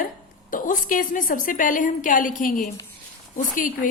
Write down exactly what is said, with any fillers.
तो उस केस में सबसे पहले हम क्या लिखेंगे, उसकी इक्वेशन